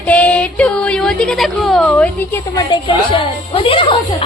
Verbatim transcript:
Day to you. ওদিকে দেখো, ওইদিকে তোমার ডেকোরেশন, ওদিকে দেখো।